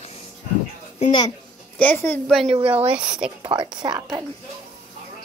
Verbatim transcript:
And then this is when the realistic parts happen.